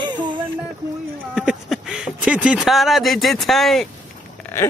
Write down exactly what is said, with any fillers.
Titi Tara, Titi Tay.